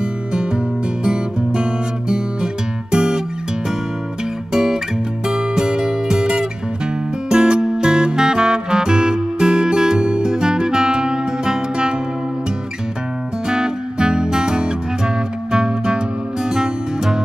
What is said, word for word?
(no speech)